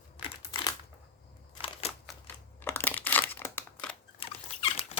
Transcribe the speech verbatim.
(no speech)